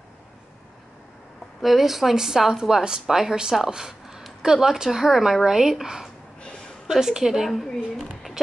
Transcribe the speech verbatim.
Laylee's flying southwest by herself. Good luck to her, am I right? Just kidding.